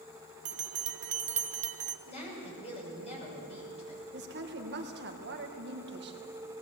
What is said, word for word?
Dan had really never believed that this country must have water communication.